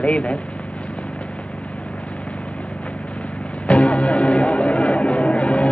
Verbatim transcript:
Leave it.